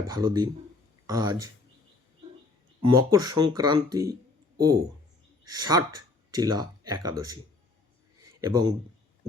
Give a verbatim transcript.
ভালো দিন। আজ মকর সংক্রান্তি ও ষাট টিলা একাদশী এবং